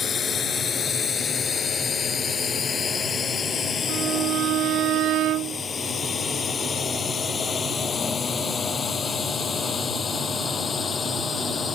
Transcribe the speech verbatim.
(no speech)